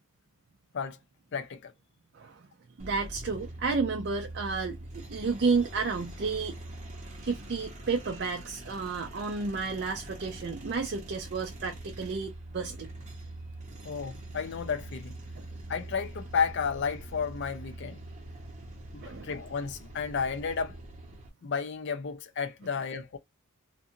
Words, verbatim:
prac- practical. That's true. I remember uh, lugging around three hundred fifty paperbacks uh, on my last vacation. My suitcase was practically bursting. Oh, I know that feeling. I tried to pack a light for my weekend trip once and I ended up buying a books at the airport.